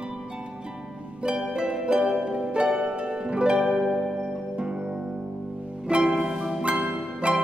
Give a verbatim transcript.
(no speech)